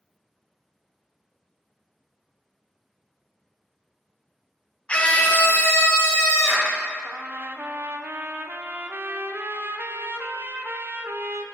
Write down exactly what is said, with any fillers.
(no speech)